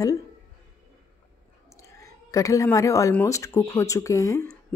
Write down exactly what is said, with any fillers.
कटहल हमारे almost cook हो चुके हैं।